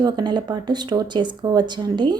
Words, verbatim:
ఒక నెల పాటు స్టోర్ చేసుకోవచ్చండి.